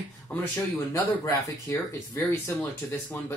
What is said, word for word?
I'm going to show you another graphic here. It's very similar to this one, but